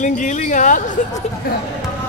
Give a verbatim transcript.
Giling-giling ah.